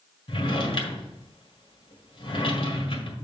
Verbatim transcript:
(no speech)